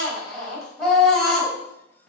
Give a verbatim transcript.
(no speech)